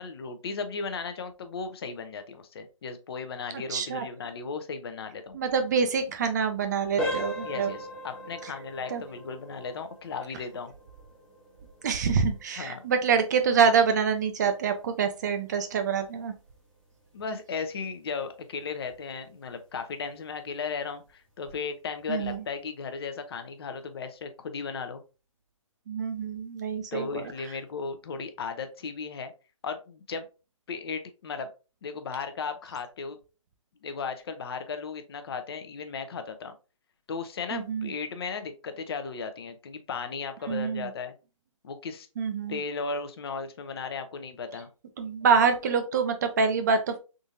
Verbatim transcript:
रोटी सब्जी बनाना चाहूँ तो वो सही बन जाती है मुझसे, जैसे पोहे बना लिए, रोटी अच्छा सब्जी बना ली, वो सही बना लेता हूँ। मतलब बेसिक खाना बना लेते हो यस मतलब यस, अपने खाने लायक तो तब बिल्कुल बना लेता हूँ और खिला भी देता हूँ। हाँ बट लड़के तो ज्यादा बनाना नहीं चाहते, आपको कैसे इंटरेस्ट है बनाने में? बस ऐसे ही जब अकेले रहते हैं, मतलब काफी टाइम से मैं अकेला रह रहा हूँ, तो फिर एक टाइम के बाद हम्म लगता है कि घर जैसा खाना ही खा लो तो बेस्ट है खुद ही बना लो। हम्म हम्म, नहीं तो सही बोला। इसलिए मेरे को थोड़ी आदत सी भी है। और जब पेट मतलब देखो बाहर का आप खाते हो, देखो आजकल बाहर का लोग इतना खाते हैं, इवन मैं खाता था, तो उससे ना हम्म पेट में ना दिक्कतें चालू हो जाती हैं, क्योंकि पानी आपका बदल हम्म जाता है, वो किस हम्म हम्म। तेल और उसमें ऑयल्स में बना रहे हैं आपको नहीं पता। तो बाहर के लोग तो मतलब पहली बात तो